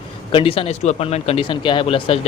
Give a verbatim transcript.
condition S to appointment condition क्या है बोला, सच